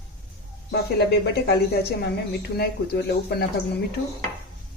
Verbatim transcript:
બાફેલા બે બટેકા લીધા છે, એમાં મેં મીઠું નાખ્યું હતું એટલે ઉપરના ભાગનું મીઠું